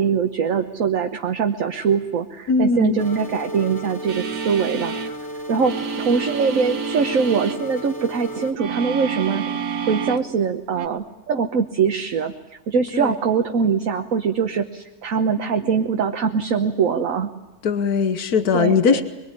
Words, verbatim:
有觉得坐在床上比较舒服，那现在就应该改变一下这个思维了。然后同事那边确实我现在都不太清楚他们为什么会消息呃那么不及时，我觉得需要沟通一下，或许就是他们太兼顾到他们生活了。对，是的，你的对。